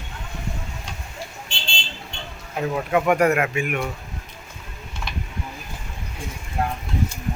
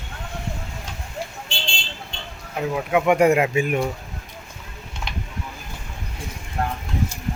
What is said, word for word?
అది కొట్టకపోతుంది రా బిల్లు.